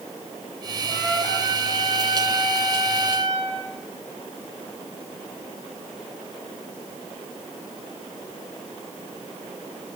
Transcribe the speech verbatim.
(no speech)